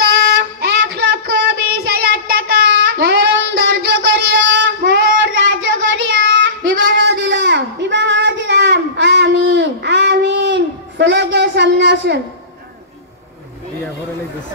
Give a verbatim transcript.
এক লক্ষ বিশ হাজার টাকা মহরম ধার্য করিয়া মোহর ধার্য করিয়া বিবাহ দিলাম বিবাহ দিলাম আমিন আমিন ছেলেকে সামনে আসেন।